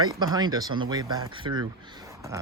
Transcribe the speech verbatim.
Right behind us on the way back through uh,